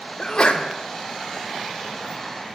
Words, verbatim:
(no speech)